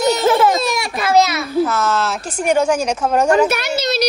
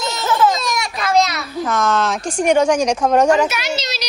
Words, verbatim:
हाँ, किसी ने रोजा नहीं रखा, रोजा रखा